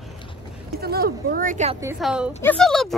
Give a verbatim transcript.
It's a little brick out this hole. It's a little